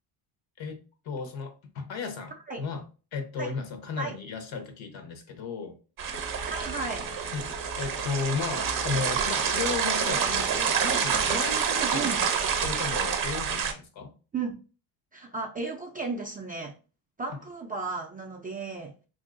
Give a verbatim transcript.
えっと、その、あやさはい。んは、えっと、今、はい。そのカナダにいはい。らっしゃると聞いたんですけど、はいはい。うん。えっと、まあ、その、まあ、英語は、まずフランスう圏ん。それとも英語圏なんですか？うん。あ、英語圏ですね。バンクーバーなので、